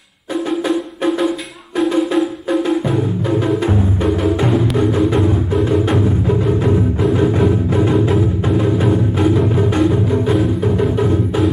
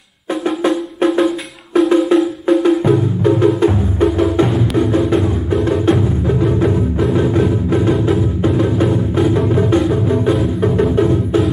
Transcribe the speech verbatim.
(no speech)